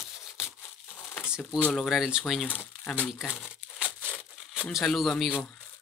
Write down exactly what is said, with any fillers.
se pudo lograr el sueño americano. Un saludo, amigo.